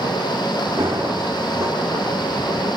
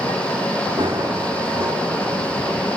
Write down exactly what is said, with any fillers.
(no speech)